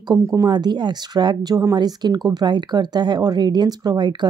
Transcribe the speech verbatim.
कुमकुम आदि एक्सट्रैक्ट जो हमारी स्किन को ब्राइट करता है और रेडियंस प्रोवाइड कर